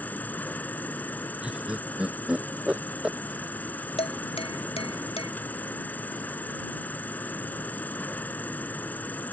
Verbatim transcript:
(no speech)